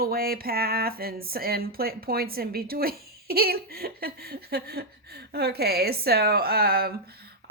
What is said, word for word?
way path and, and points in between. Okay, so um,